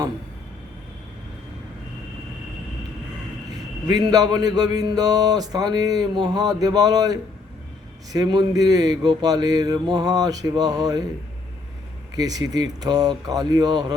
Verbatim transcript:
বৃন্দাবনে গোবিন্দ স্থানে মহাদেবালয়, সে মন্দিরে গোপালের মহাসেবা হয়। কেশী তীর্থ কালীয়